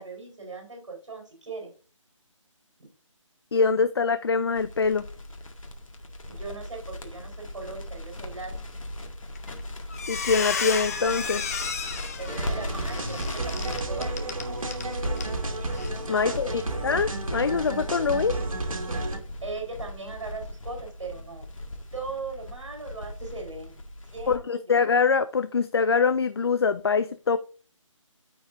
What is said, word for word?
Revise, levante el colchón si quiere. ¿Y dónde está la crema del pelo? Yo no sé, porque yo no soy polosa, yo soy blanca. ¿Y quién la tiene entonces? Maiko, ¿está? ¿Maiko se fue con Rubí? Ella también agarra sus cosas, pero no. Todo lo malo lo hace Selene. Porque usted agarra, porque usted agarra mis blusas, va y se toca.